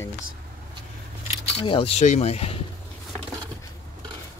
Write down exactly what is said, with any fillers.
things. Oh yeah, let's show you my